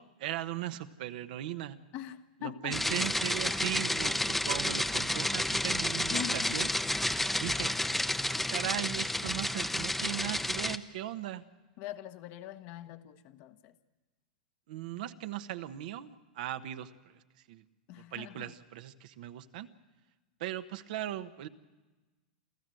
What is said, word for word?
era de una superheroína. Lo pensé en serio así, como una ocasión. Dije, caray, esto no se no tiene nada que ver, ¿qué onda? Veo que los superhéroes no es lo tuyo, entonces. No es que no sea lo mío, ha habido superhéroes que sí, películas de superhéroes que sí me gustan, pero pues claro, el